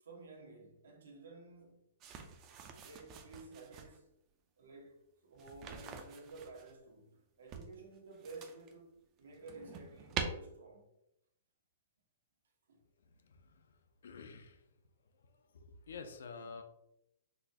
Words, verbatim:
from young age, and children these studies like home and the parents too. Education is the best way to make a recycling culture strong. Yes, uh,